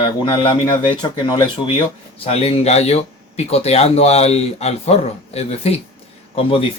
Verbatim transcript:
Algunas láminas, de hecho, que no le subió, salen gallos picoteando al, al zorro. Es decir, como dice,